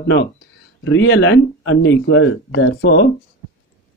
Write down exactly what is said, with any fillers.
Now, real and unequal. Therefore,